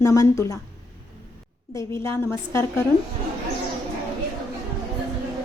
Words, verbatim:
नमन तुला. देवीला नमस्कार करून